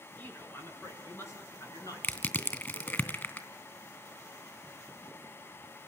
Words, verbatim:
You know, I'm afraid we must not have your knife.